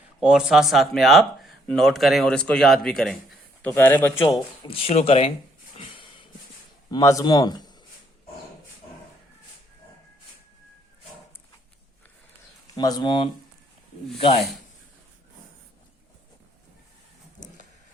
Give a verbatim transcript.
और साथ साथ में आप नोट करें और इसको याद भी करें। तो प्यारे बच्चों शुरू करें। मज़मून, मज़मून गाय,